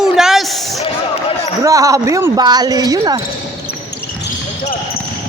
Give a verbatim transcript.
Guys, grabe yung bali yun ah.